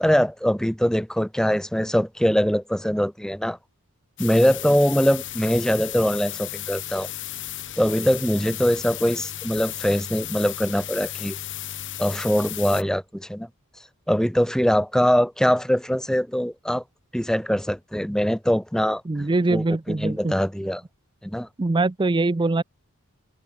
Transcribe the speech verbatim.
अरे अभी तो देखो क्या है, इसमें सबकी अलग अलग पसंद होती है ना। मेरा तो मतलब मैं ज्यादातर ऑनलाइन शॉपिंग करता हूँ। तो अभी तक मुझे तो ऐसा कोई स- मतलब फेस नहीं मतलब करना पड़ा कि फ्रॉड हुआ या कुछ है ना। अभी तो फिर आपका क्या प्रेफरेंस है तो आप डिसाइड कर सकते हैं। मैंने तो अपना जी जी, वो बिल्कुल ओपिनियन बिल्कुल। बता दिया है ना। मैं तो यही बोलना